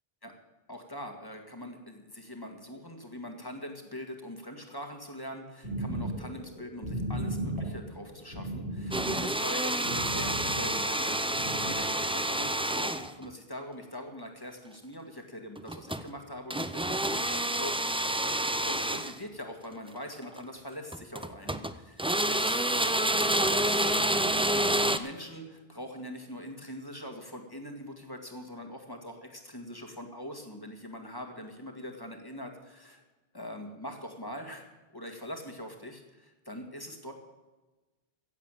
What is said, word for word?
Ja, auch da, äh, kann man, äh, sich jemanden suchen, so wie man Tandems bildet, um Fremdsprachen zu lernen, kann man auch Tandems bilden, um sich alles Mögliche drauf zu schaffen. Und es geht und es sich darum nicht darum, dann erklärst du's mir und ich erkläre dir das, was ich gemacht habe und motiviert ja auch, weil man weiß, jemand anderes verlässt sich auf einen. Menschen brauchen ja nicht nur intrinsische, also von innen die Motivation, sondern oftmals auch extrinsische von außen. Und wenn ich jemanden habe, der mich immer wieder daran erinnert, ähm, mach doch mal oder ich verlasse mich auf dich, dann ist es dort